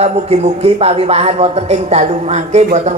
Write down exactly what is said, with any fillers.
Mugi-mugi pawiwahan wonten ing dalu mangke boten